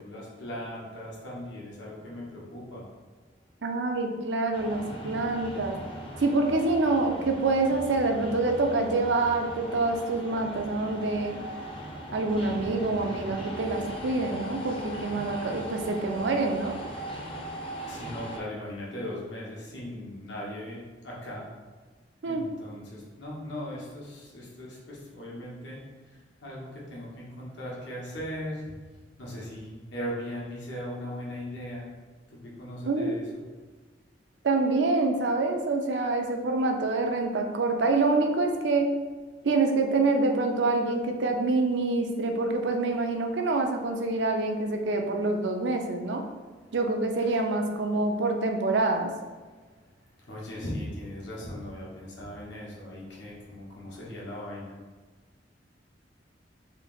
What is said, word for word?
Las plantas también es algo que me preocupa. Ay, claro, las plantas. Sí, porque si no, ¿qué puedes hacer? De pronto te toca llevarte todas tus matas a donde algún amigo o amiga que te las cuide, ¿no? Porque qué más acá- y pues se te mueren, ¿no? Si no, claro, imagínate dos meses sin nadie acá. Mm. Entonces, no, no, esto es, esto es pues obviamente algo que tengo que encontrar qué hacer. No sé si Airbnb sea una buena idea. ¿Tú qué conoces de eso? Mm. También, ¿sabes? O sea, ese formato de renta corta. Y lo único es que tienes que tener de pronto a alguien que te administre, porque pues me imagino que no vas a conseguir a alguien que se quede por los dos meses, ¿no? Yo creo que sería más como por temporadas. Oye, sí, tienes razón, no había pensado en eso. Ahí que, ¿cómo, cómo sería la vaina?